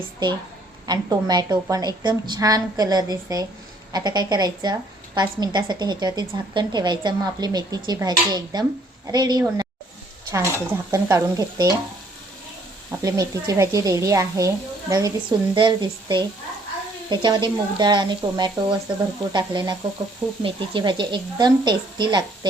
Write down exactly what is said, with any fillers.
दिसते आणि टोमॅटो पण एकदम छान कलर दिसते। आता काय करायचं, पाच मिनिटासाठी ह्याच्यावरती झाकण ठेवायचं, मग आपली मेथीची भाजी एकदम रेडी होणार। छानसं झाकण काढून घेते, आपली मेथीची भाजी रेडी आहे। बघा किती सुंदर दिसते। त्याच्यामध्ये मूग डाळ आणि टोमॅटो असं भरपूर टाकले ना, खूप मेथीची भाजी एकदम टेस्टी लागते।